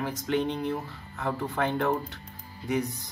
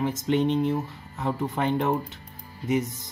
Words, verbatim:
I'm explaining you how to find out these